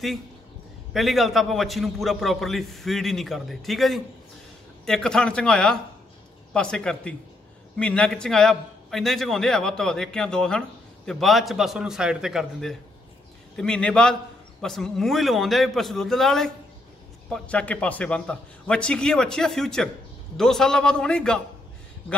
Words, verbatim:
ਤੀ पहली गल तो आप वच्छी पूरा प्रॉपरली फीड ही नहीं करते, ठीक है जी। एक थण चंगाया पासे करती, महीना कि चंगाया इन्ना ही चंगाते हैं वध तो वध एक या दो थण, तो बाद च बस उन्होंने साइड पर कर देंगे, तो महीने बाद बस मूँह ही लवाते भी पशु दुध ला ले चक के पासे बनता। वच्छी की है, वच्छी है फ्यूचर, दो साल बाद उन्हें गा